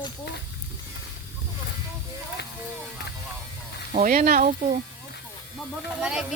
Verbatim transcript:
Upo. O, yan na, upo.